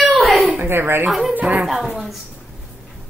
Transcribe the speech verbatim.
Okay, ready? I didn't know yeah. what that was.